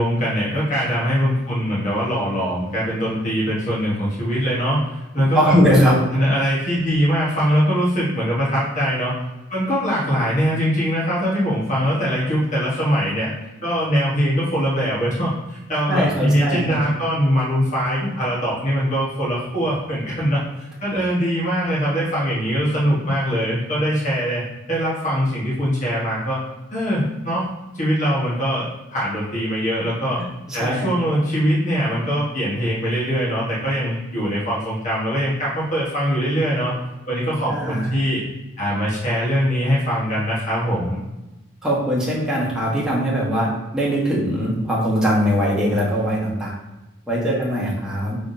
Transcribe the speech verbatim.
รวมกันเนี่ยก็กลายทำให้พวกคุณเหมือนกับว่าหล่อหลอมกลายเป็นดนตรีเป็นส่วนหนึ่งของชีวิตเลยเนาะแล้วก็เป็นอะไรที่ดีมากฟังแล้วก็รู้สึกเหมือนกับประทับใจเนาะมันก็หลากหลายแนวจริงๆนะครับถ้าที่ผมฟังแล้วแต่ละยุคแต่ละสมัยเนี่ยก็แนวเพลงก็คนละแบบเลยเนาะแต่แบบมีจินดาก้อนมารูนไฟพาราดอกนี่มันก็คนละขั้วเหมือนกันนะก็เออดีมากเลยครับได้ฟังอย่างนี้ก็สนุกมากเลยก็ได้แชร์ได้รับฟังสิ่งที่คุณแชร์มาก็เออเนาะชีวิตเรามันก็ผ่านดนตรีมาเยอะแล้วก็แต่ช่วงชีวิตเนี่ยมันก็เปลี่ยนเพลงไปเรื่อยๆเนาะแต่ก็ยังอยู่ในความทรงจำแล้วก็ยังกลับมาเปิดฟังอยู่เรื่อยๆเนาะวันนี้ก็ขอบคุณที่มาแชร์เรื่องนี้ให้ฟังกันนะครับผมขอบคุณเช่นกันครับที่ทำให้แบบว่าได้นึกถึงความทรงจำในวัยเด็กแล้วก็วัยต่างๆไว้เจอกันใหม่ครับ